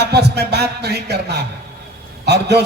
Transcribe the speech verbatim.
आपस में बात नहीं करना है। और जो